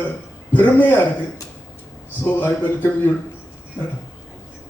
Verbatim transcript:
பெருமையாக இருக்குது. So I welcome you.